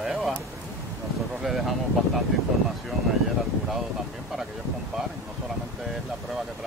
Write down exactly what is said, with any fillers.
Nosotros le dejamos bastante información ayer al jurado también para que ellos comparen, no solamente es la prueba que trae